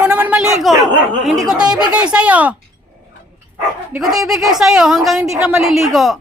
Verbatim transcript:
Ikaw naman maligo. Hindi ko to ibigay sa'yo. Hindi ko to ibigay sa'yo hanggang hindi ka maliligo.